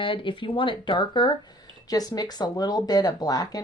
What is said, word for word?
If you want it darker, just mix a little bit of black in